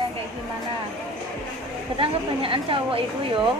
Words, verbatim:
Kayak gimana? Kadang kebanyakan cowok itu yo